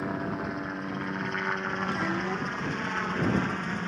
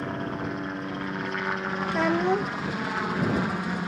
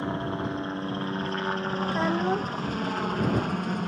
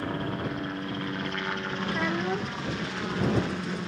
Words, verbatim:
Tamam.